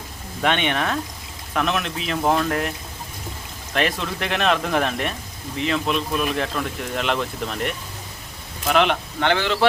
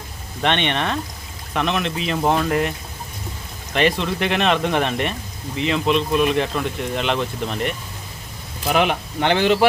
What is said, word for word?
దానియేనా సన్నగొండ బియ్యం బాగుండే రైస్ ఉడికితే కానీ అర్థం కదండి బియ్యం పొలుగు పొలుగుగా ఎట్లా ఎలాగ వచ్చిద్దామండి పర్వాలా నలభై రూపాయలు